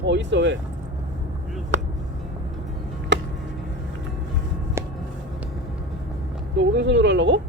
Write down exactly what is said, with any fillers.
어 있어. 왜? 너 오른손으로 하려고?